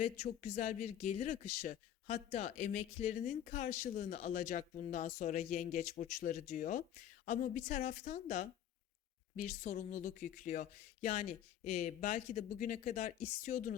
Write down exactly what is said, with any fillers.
Evet, çok güzel bir gelir akışı, hatta emeklerinin karşılığını alacak bundan sonra yengeç burçları diyor. Ama bir taraftan da bir sorumluluk yüklüyor. Yani e, belki de bugüne kadar istiyordunuz